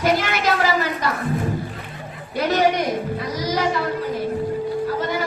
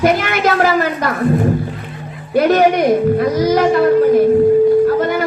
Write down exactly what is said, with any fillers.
சரியான கேமராமேன் தான். Eddy eddy நல்லா கவர் பண்ணு. அப்பதான்